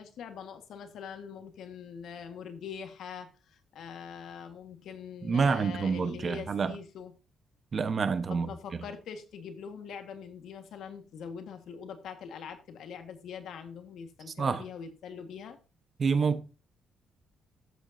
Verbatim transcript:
مش لعبة ناقصة مثلا، ممكن مرجيحة، آه ممكن ما آه عندهم اللي هي مرجيحة، لا. سيسو. لا، ما عندهم طب ما مرجيحة. فكرتش تجيب لهم لعبة من دي مثلا، تزودها في الأوضة بتاعة الألعاب، تبقى لعبة زيادة عندهم يستمتعوا صح. بيها ويتسلوا بيها؟ هي ممكن.